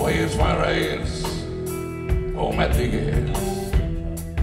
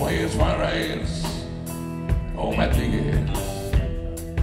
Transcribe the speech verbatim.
Pues para él, o me